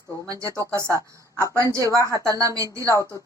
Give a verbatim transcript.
म्हणजे तो कसा, आपण जेव्हा हातांना मेहंदी लावतो